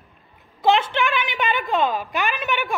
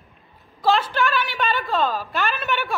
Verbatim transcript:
କଷ୍ଟର ନିବାରକ, କାର ନିବାରକ?